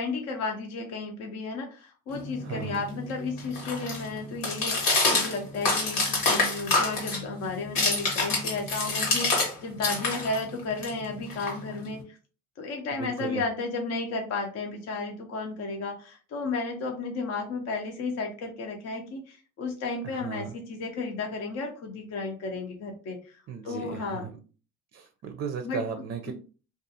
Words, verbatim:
Candy करवा दीजिए कहीं पे भी, है ना? वो चीज़ करिए आप, मतलब इस चीज़ के लिए मैंने तो यही मुझे लगता है कि ये चीज़ करनी होगी। और जब हमारे मतलब एक टाइम पे ऐसा होगा कि जब दादी वगैरह तो कर रहे हैं अभी काम घर में, तो एक टाइम ऐसा भी बिल्कुल। आता है जब नहीं कर पाते हैं बेचारे, तो कौन करेगा? तो मैंने तो अपने दिमाग में पहले से ही सेट करके रखा है कि उस टाइम पे हम हाँ। ऐसी चीज़ें खरीदा करेंगे और खुद ही ग्राइंड करेंगे घर पे। तो जी हाँ, हाँ। बिल्कुल सच बट कहा आपने कि